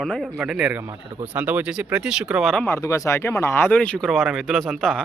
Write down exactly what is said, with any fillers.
ఉన్నాయి, ఎందుకంటే నేరుగా మాట్లాడుకోవచ్చు. సంత వచ్చేసి ప్రతి శుక్రవారం అరుదుగా సాగే మన ఆదోని శుక్రవారం ఎద్దుల సంత